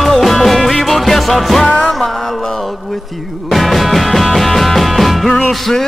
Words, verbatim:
Oh, Bo Weevil, guess I'll try my luck with you.